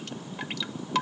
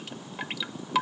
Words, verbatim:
(no speech)